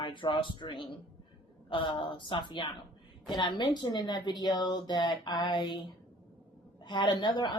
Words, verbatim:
my drawstring uh, Saffiano. And I mentioned in that video that I had another